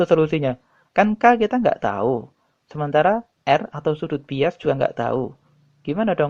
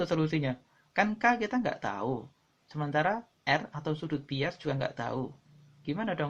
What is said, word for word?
solusinya? Kan K kita nggak tahu. Sementara R atau sudut bias juga nggak tahu. Gimana dong